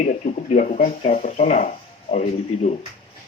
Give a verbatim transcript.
tidak cukup dilakukan secara personal oleh individu.